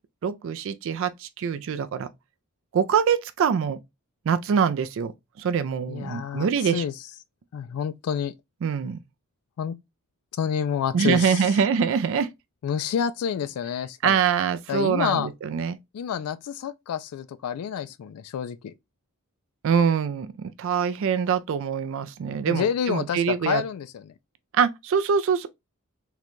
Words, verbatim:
ろく、しち、はち、きゅう、じゅうだから、ごかげつかんも夏なんですよ。それもいうや、無理でしょ。暑いっす。はい、ほんとに。うん。ほんとにもう暑いっす。蒸し暑いんですよね、しかも。ああ、だ、そうなんで今すよね。今、夏サッカーするとかありえないっすもんね、正直。うーん、大変だと思いますね。でも J リーでもグも J 確か変えリーグやるんですよね。あ、そうそうそうそ